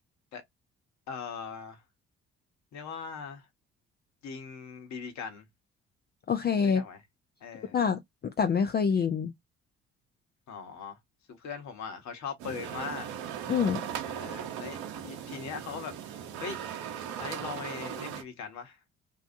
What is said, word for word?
แต่เอ่อเรียกว่ายิงบีบีกันโอเครู้จักไหมเออรู้จักแต่ไม่เคยยิงอ๋อคือเพื่อนผมอ่ะเขาชอบปืนมากอืมแล้วทีเนี้ยเขาก็แบบเฮ้ยเฮ้ยลองไปเล่นบีบีกันปะ